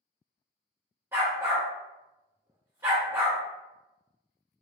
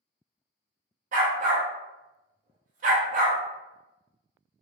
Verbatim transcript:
(no speech)